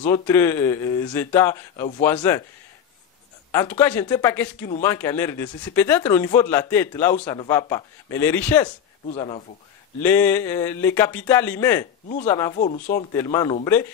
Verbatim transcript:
autres euh, États euh, voisins. En tout cas, je ne sais pas qu'est-ce qui nous manque en R D C. C'est peut-être au niveau de la tête, là où ça ne va pas. Mais les richesses, nous en avons. Les, euh, les capitales humains, nous en avons. Nous sommes tellement nombreux.